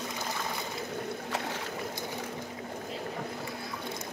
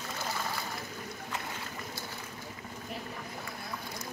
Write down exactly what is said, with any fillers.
(no speech)